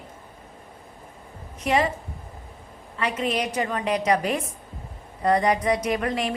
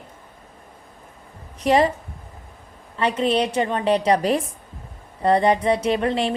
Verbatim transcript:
Here I created one database. Uh, that the table name